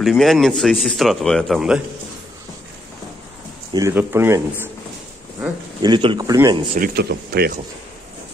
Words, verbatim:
Племянница и сестра твоя там, да? Или только племянница? А? Или только племянница? Или кто там приехал?